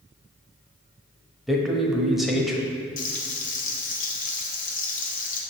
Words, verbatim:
Victory breeds hatred.